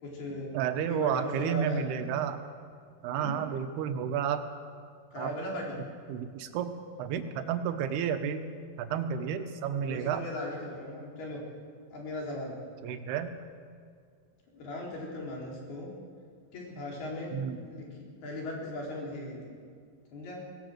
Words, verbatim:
कुछ अरे वो यूनिवर्सिटी आखिरी में वगैरह। मिलेगा। हाँ हम्म। हाँ बिल्कुल होगा। आप आप काव्य ना बटू। इसको अभी खत्म तो करिए, अभी खत्म करिए, सब मिलेगा। इसको ले आगे चलता हूँ, चलो। अब मेरा सवाल। ठीक है। रामचरितमानस को किस भाषा में हम्म, लिखी, पहली बार किस भाषा में लिखी गई थी? समझा?